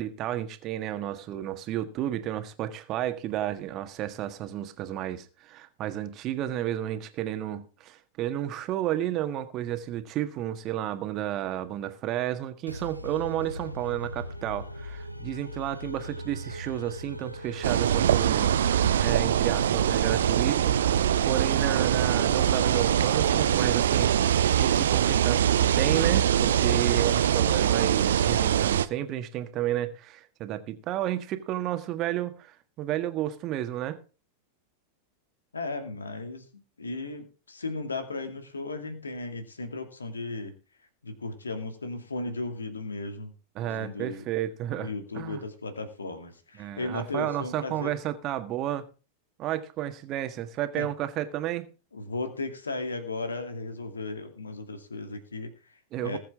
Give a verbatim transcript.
e tal, a gente tem, né, o nosso, nosso YouTube, tem o nosso Spotify, que dá acesso a essas músicas mais, mais antigas, né? Mesmo a gente querendo, querendo um show ali, né? Alguma coisa assim do tipo, um, sei lá, a banda, a banda Fresno. Aqui em São eu não moro em São Paulo, né, na capital. Dizem que lá tem bastante desses shows assim, tanto fechado quanto, é, entre aspas, né, gratuito. Porém, na, na, não tá no meu alcance, mas assim, se complicar tem, né? Porque o nosso trabalho vai se reinventando sempre, a gente tem que também, né, se adaptar, ou a gente fica no nosso velho, no velho gosto mesmo, né? É, mas e se não dá para ir no show, a gente tem aí sempre a opção de, de curtir a música no fone de ouvido mesmo, É, assim, do, perfeito. do YouTube e outras plataformas. É, E aí, Rafael, Matheus, foi um nossa prazer. conversa tá boa. Olha que coincidência. Você vai pegar um café também? Vou ter que sair agora, resolver algumas outras coisas aqui. Eu. É,